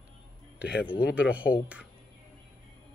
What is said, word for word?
to have a little bit of hope